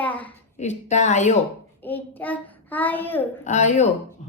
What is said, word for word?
ഇഷ്ടായോ? ഇഷ്ടായോ? ആയോ?